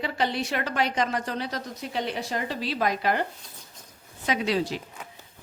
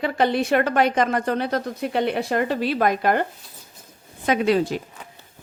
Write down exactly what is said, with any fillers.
ਜੇਕਰ ਕੱਲੀ ਸ਼ਰਟ ਬਾਈ ਕਰਨਾ ਚਾਹੁੰਦੇ ਤਾਂ ਤੁਸੀਂ ਕੱਲੀ ਸ਼ਰਟ ਵੀ ਬਾਈ ਕਰ ਸਕਦੇ ਹੋ ਜੀ।